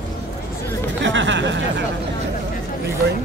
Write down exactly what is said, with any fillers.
Are you going?